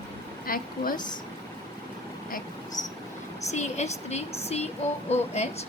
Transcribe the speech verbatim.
aqueous, aqueous. C H three C O O H